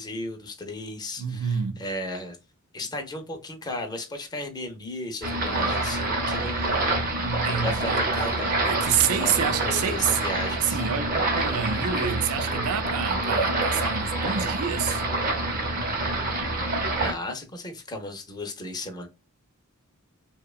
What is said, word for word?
euros, três. Uhum. É, estadia um pouquinho caro, mas pode ficar Airbnb, isso aqui, assim, que não vai ficar tão caro, não. Que seis, você acha que seis? Reais. Sim, olha, mil euros, você acha que dá pra, pra passar uns bons dias? Ah, você consegue ficar umas duas, três semanas.